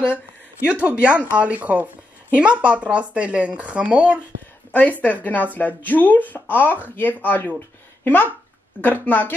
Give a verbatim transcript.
YouTube-յան ալիքով։ Հիմա պատրաստել ենք խմոր, այստեղ գնացլա ջուր, աղ և ալյուր։ Հիմա գրտնակ